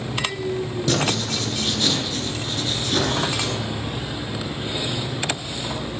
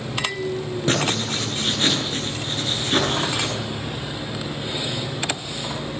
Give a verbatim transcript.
(no speech)